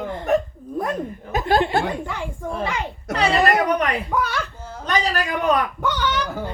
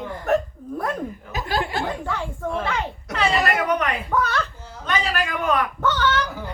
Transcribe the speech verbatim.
มึงมึงได้สู้ได้ได้ยังไงกับพ่อใหม่บ่ไล่ยังไงกับพ่อบ่